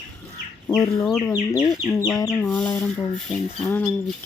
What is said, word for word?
ஒரு லோடு வந்து மூவாயிரம் நாலாயிரம் போகும் ஃப்ரெண்ட்ஸ். ஆனால் நாங்கள் விற்க